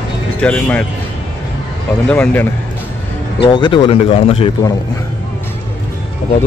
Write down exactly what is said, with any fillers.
Italian മാറ്റ്, അതിൻ്റെ വണ്ടിയാണ്. Rocket പോലെ ഉണ്ട് കാണുന്ന ഷേപ്പ് കാണുമ്പോൾ. അപ്പോൾ അത്